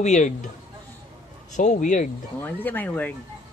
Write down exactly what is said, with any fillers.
Weird. So weird. Oh, hindi siya may word.